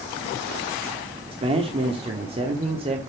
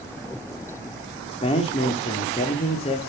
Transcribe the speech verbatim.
Spanish minister was getting things